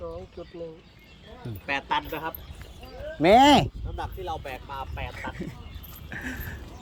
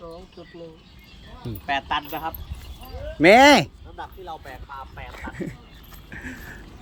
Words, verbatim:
สองจุดหนึ่งแปดตันนะครับแม่น้ำหนักที่เราแบกมาแปดตัน